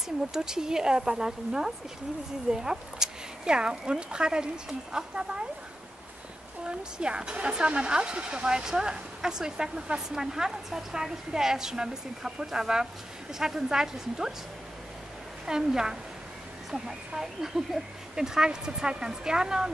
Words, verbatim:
Massimo Dutti äh, Ballerinas. Ich liebe sie sehr. Ja, und Pradalinchen ist auch dabei. Und ja, das war mein Outfit für heute. Achso, ich sag noch was zu meinen Haaren. Und zwar trage ich wieder, er ist schon ein bisschen kaputt, aber ich hatte einen seitlichen Dutt. Ähm, ja, ich muss noch mal zeigen. Den trage ich zurzeit ganz gerne.